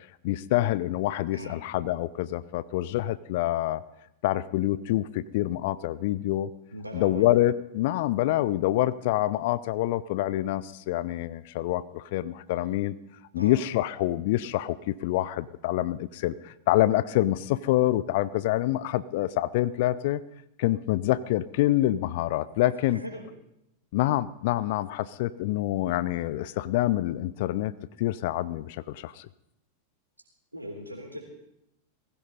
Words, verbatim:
بيستاهل إنه واحد يسأل حدا أو كذا، فتوجّهت ل بتعرف باليوتيوب في كتير مقاطع فيديو، بلاوي. دوّرت نعم بلاوي، دوّرت على مقاطع والله وطلع لي ناس يعني شرواك بالخير محترمين، بيشرحوا بيشرحوا كيف الواحد بيتعلم الإكسل، تعلم الإكسل من الصفر وتعلم كذا، يعني هم أخد ساعتين ثلاثة كنت متذكر كل المهارات، لكن نعم، نعم، نعم، حسّيت إنه يعني استخدام الإنترنت كتير ساعدني بشكل شخصي.